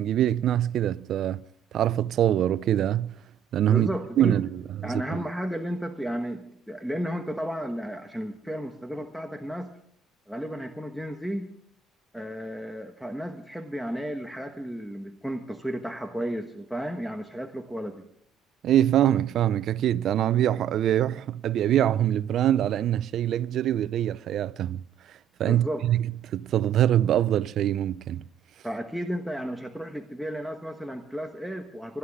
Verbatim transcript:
يبيلك ناس كذا ت- تعرف تصور وكذا، لأنهم بالظبط. يدرون يعني اهم الزبون. حاجه اللي انت ت- يعني لانه انت طبعا عشان الفئه المستهدفه بتاعتك ناس غالبا هيكونوا جينزي. آه، فالناس بتحب يعني ايه الحاجات اللي بتكون التصوير بتاعها كويس، وفاهم يعني مش حاجات لو كواليتي. اي فاهمك فاهمك اكيد. انا ابيع ابيع ابي ابيعهم البراند على انه شيء لكجري ويغير حياتهم، فانت بالظبط. يبيلك ت- تظهره بافضل شيء ممكن. فاكيد انت يعني مش هتروح تبيع لناس مثلا كلاس ايه وهتروح